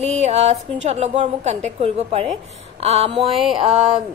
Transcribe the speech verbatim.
screenshot ল'ব আৰু মোক কণ্টেক্ট কৰিব পাৰে মই